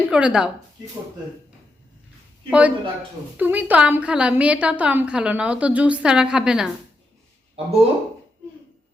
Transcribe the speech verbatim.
করে দাও। কি করতে কি করতে ডাকছো? তুমি তো আম খালা, মেয়েটা তো আম খালো না, ও তো জুস ছাড়া খাবে না। আব্বু